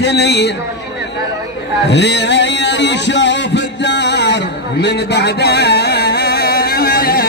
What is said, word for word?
يشوف الدار من بعدها